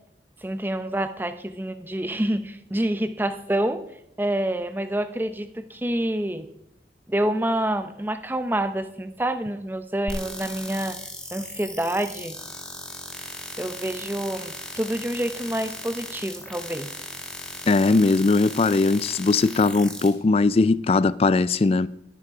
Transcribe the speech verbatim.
Sim, tem uns ataquezinhos de, de irritação, é, mas eu acredito que deu uma, uma acalmada, assim, sabe? Nos meus ânimos, na minha ansiedade. Eu vejo tudo de um jeito mais positivo, talvez. É mesmo, eu reparei antes você estava um pouco mais irritada, parece, né?